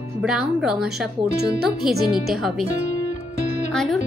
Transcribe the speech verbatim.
Brown রং আসা পর্যন্ত ভেজে নিতে হবে। আলুর